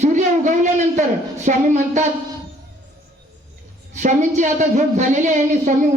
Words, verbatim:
सूर्य उगवल्यानंतर स्वामी म्हणतात, स्वामींची आता झोप झालेली आहे आणि स्वामी